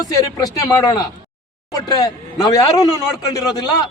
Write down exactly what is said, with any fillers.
ಸೇರಿ ಪ್ರಶ್ನೆ ಮಾಡೋಣ. ಕೊಟ್ರೆ ನಾವ್ ಯಾರನ್ನು ನೋಡ್ಕೊಂಡಿರೋದಿಲ್ಲ.